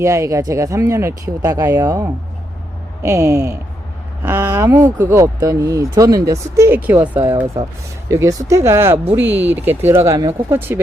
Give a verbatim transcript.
이 아이가 제가 삼 년을 키우다가요, 예, 아무 그거 없더니 저는 이제 수태에 키웠어요. 그래서 여기 수태가 물이 이렇게 들어가면 코코칩에